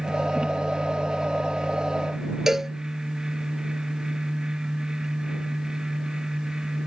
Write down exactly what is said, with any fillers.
(no speech)